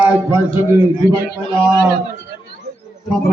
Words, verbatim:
Vice President,